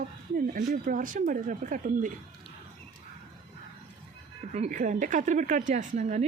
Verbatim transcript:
అంటే ఇప్పుడు వర్షం పడేటప్పుడు కట్ ఉంది. ఇప్పుడు ఇక్కడ అంటే కత్తిరి పెట్టి కట్ చేస్తున్నాం కానీ